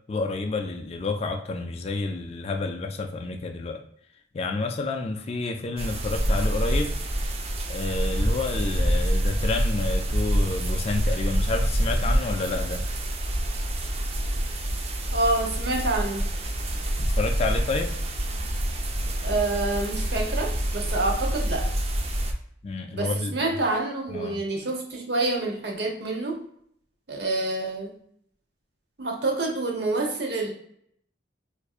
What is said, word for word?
تبقى قريبة لل- للواقع أكتر، مش زي الهبل اللي بيحصل في أمريكا دلوقتي. يعني مثلا في فيلم اتفرجت عليه قريب، آه، اللي هو ذا تران تو بوسان تقريبا، مش عارف سمعت عنه ولا لأ ده. اه سمعت عنه. اتفرجت عليه طيب؟ آه مش فاكرة بس اعتقد لا. مم، بس هو بال... سمعت عنه اه. ويعني شفت شوية من حاجات منه. آه اعتقد والممثل